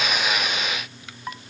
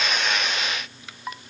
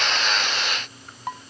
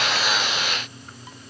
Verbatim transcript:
(no speech)